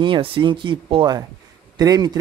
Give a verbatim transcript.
assim que, pô, treme, treme.